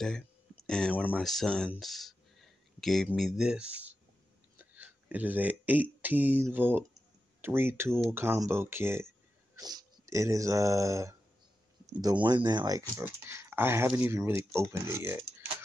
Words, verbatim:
birthday, and one of my sons gave me this. It is a eighteen volt three tool combo kit. It is uh the one that, like, I haven't even really opened it yet,